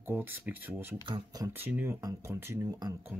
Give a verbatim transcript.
God speak to us, we can continue and continue and continue.